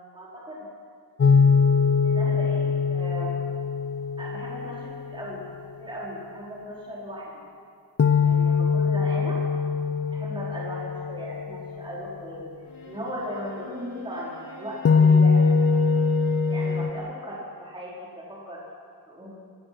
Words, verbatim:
أعتقد إن أنا بقيت آه، بحب أتمشى كتير أوي كتير أوي، بحب أتمشى لوحدي. يعني لما أكون زهقانة بحب أبقى لوحدي شوية، أتمشى أروح وأجي، إن هو زي ما بيقولوا مي تايم، وقت ليا أنا. يعني لما أجي أفكر في حياتي، أجي أفكر في أموري،